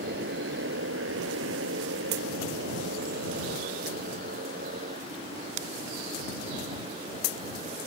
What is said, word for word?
(no speech)